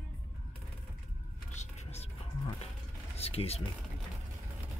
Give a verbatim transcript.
Stress Park. Excuse me.